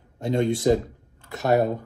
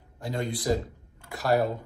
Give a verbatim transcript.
I know you said Kyle